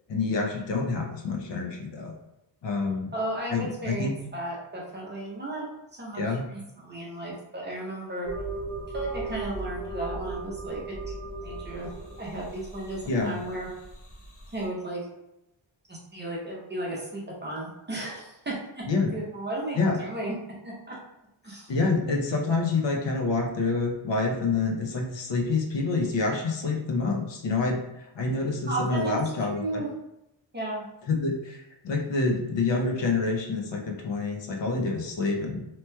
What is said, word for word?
and you actually don't have as much energy though. Um, Oh, I've I I think experienced that, definitely. Not so much Yeah? recently in life, but I remember I feel like I kinda learned that when I was, like, a teenager. I had these windows of Yeah. time where I would, like, just be like it would be like a sleepathon. Yeah. Be like, "What am I Yeah. doing?" Yeah, and and sometimes you, like, kinda walk through life, and then it's like the sleepiest people you see actually sleep the most, you know, I I noticed this at my Often last it's job, it's like true. Yeah. the like, the the younger generation, it's like their twenties, like, all they do is sleep and